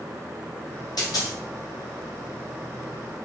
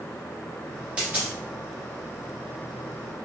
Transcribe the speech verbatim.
(no speech)